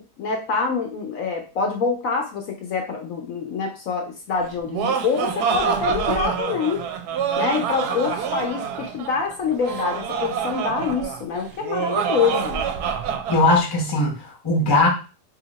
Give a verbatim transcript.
né, tá, é, pode voltar se você quiser para né, pra sua cidade de origem, ou você pode voltar também. Né? Então, outros países, porque te dá essa liberdade, essa profissão dá isso, né? O que é maravilhoso. Eu acho que, assim, o gap